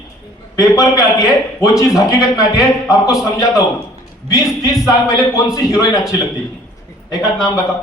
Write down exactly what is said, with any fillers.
Paper पे आती है वो चीज हकीकत में आती है। आपको समझाता हूँ, बीस तीस साल पहले कौन सी हीरोइन अच्छी लगती थी, एक आध नाम बताओ।